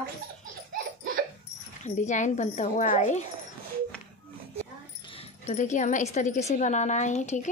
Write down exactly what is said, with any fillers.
Design बनता हुआ आए। तो देखिए हमें इस तरीके से बनाना है, ठीक है।